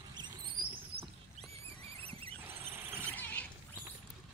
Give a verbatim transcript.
(no speech)